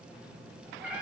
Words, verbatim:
(no speech)